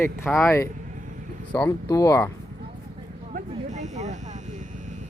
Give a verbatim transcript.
เลขท้ายสองตัวมันอยู่ในที่